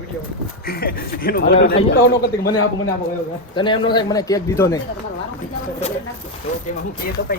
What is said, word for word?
મને આપો મને આપો તને એમ ન થાય મને કેક દીધો નહીં.